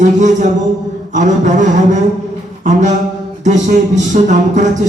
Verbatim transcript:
এগিয়ে যাব, আরো বড় হব, আমরা দেশে বিশ্বে নাম করার